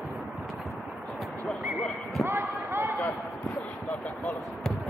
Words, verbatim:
Stop that policy.